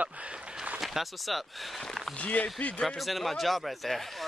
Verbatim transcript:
That's what's up. G A P. Representing my job right there.